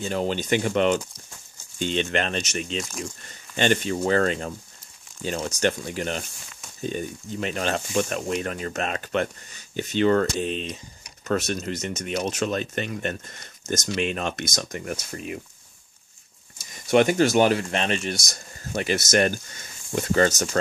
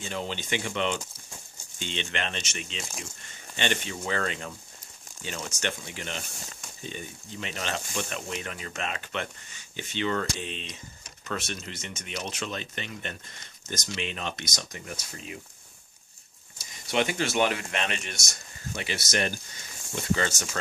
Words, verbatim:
you know, when you think about the advantage they give you, and if you're wearing them, you know, it's definitely gonna, you might not have to put that weight on your back, but if you're a person who's into the ultralight thing, then this may not be something that's for you. So I think there's a lot of advantages, like I've said, with regards to